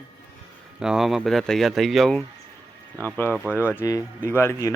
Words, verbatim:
હવામાં બધા તૈયાર થઈ જાઉં. આપણે ભાઈઓ હજી દિવાળી